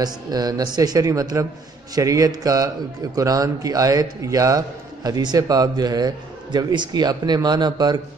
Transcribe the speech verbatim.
नस्से शरी मतलब शरीयत का कुरान की आयत या हदीस पाक जो है जब इसकी अपने माना पर